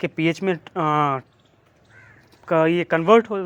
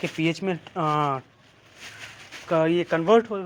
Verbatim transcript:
के पीएच में आ, का ये कन्वर्ट हो